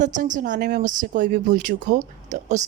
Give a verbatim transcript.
सत्संग सुनाने में मुझसे कोई भी भूल चूक हो तो उस